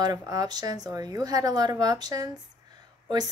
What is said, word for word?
lot of options, or you had a lot of options, or